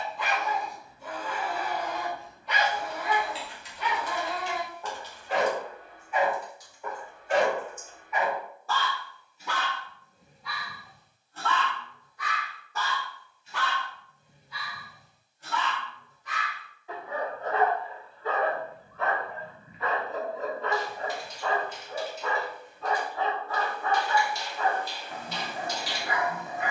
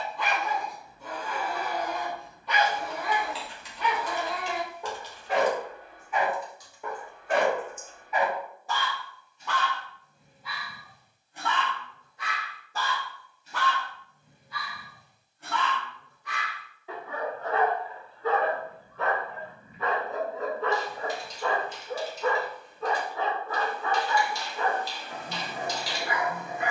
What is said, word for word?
(no speech)